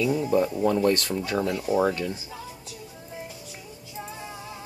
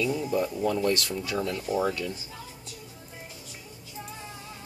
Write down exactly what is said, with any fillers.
but one way's from German origin.